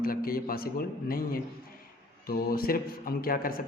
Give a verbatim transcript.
मतलब कि ये पॉसिबल नहीं है। तो सिर्फ हम क्या कर सकते